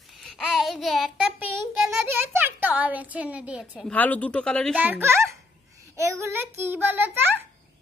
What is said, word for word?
এই যে একটা পিঙ্ক এনে দিয়েছে, একটা অরেঞ্জ এনে দিয়েছে। ভালো, দুটো কালারই সুন্দর। দেখো এগুলো কি বলো তো?